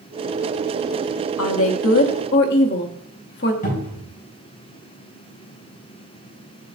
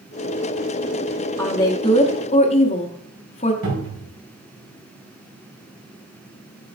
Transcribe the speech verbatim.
Are they good or evil? For